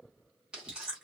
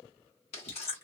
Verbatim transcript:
(no speech)